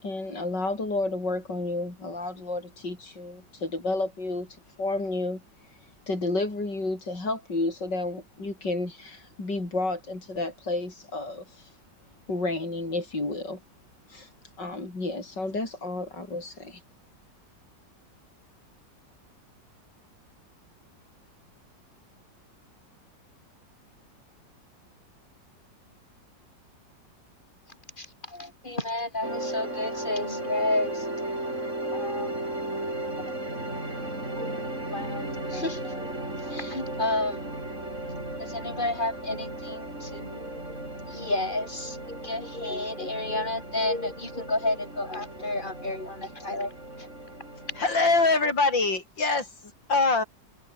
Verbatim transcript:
And allow the Lord to work on you. Allow the Lord to teach you, to develop you, to form you, to deliver you, to help you, so that you can be brought into that place of reigning, if you will. Um, yeah, so that's all I will say. Amen. That was so good, sis. Yes. Um, um, does anybody have anything to? Yes. Go ahead, Ariana. Then you can go ahead and go after um, Ariana and Tyler. Hello, everybody. Yes. Uh,